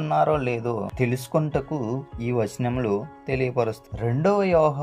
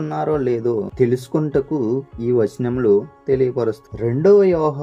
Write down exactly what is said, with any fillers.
ఉన్నారో లేదో తెలుసుకొనుటకు ఈ వచనములు తెలియపరుస్తుంది. రెండవ యోహాను